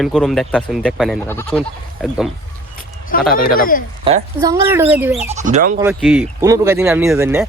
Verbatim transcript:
গরম দেখতাছেন দেখবেন না বুঝছেন একদম কাটা কাটা দিলাম হ্যাঁ জঙ্গলে ঢুকে দিবে জঙ্গলে কি কোনো ঢুকাই দিন আমি নিজে জানি না